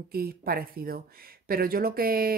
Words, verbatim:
X parecido. Pero yo lo que